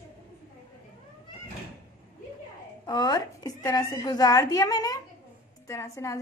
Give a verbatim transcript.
और इस तरह से गुजार दिया मैंने, इस तरह से नाज़